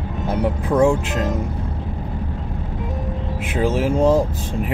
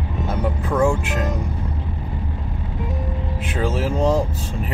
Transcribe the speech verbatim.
I'm approaching Shirley and Waltz, and here